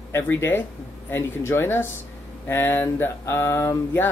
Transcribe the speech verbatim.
every day, and you can join us. And um, yeah.